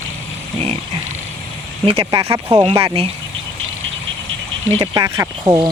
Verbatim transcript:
นี่มีแต่ปลาขับโขงบาดนี้มีแต่ปลาขับโขง